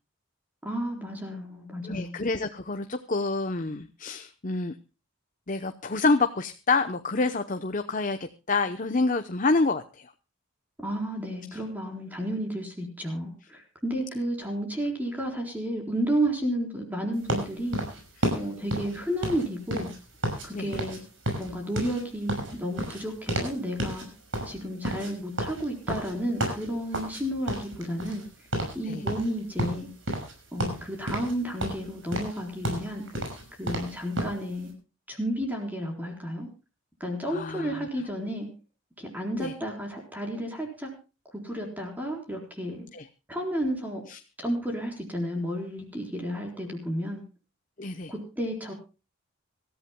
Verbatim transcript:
아 맞아요, 예. 맞아요. 그래서 그거를 쪼끔 음 '내가 보상받고 싶다. 뭐 그래서 더 노력해야겠다.' 이런 생각을 좀 하는 것 같아요. 아 네. 그런 마음이 당연히 들 수 있죠. 근데 그 정체기가 사실 운동하시는 분 많은 분들이 어 되게 흔한 일이고 네. 그게 뭔가 노력이 너무 부족해서 '내가 지금 잘 못하고 있다.'라는 그런 신호라기보다는 이 네. 몸이 이제 어 그다음 단계로 넘어가기 위한 그 잠깐의 준비 단계라고 할까요? 그러니까 점프를 아 하기 전에 이렇게 네. 앉았다가 사 다리를 살짝 구부렸다가 이렇게 네. 펴면서 점프를 할 수 있잖아요, 멀리 뛰기를 할 때도 보면. 네네. 고때 적